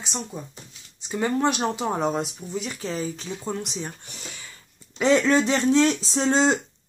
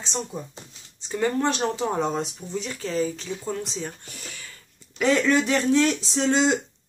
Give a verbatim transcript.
accent quoi. Parce que même moi je l'entends, alors c'est pour vous dire qu'il est prononcé. Hein. Et le dernier, c'est le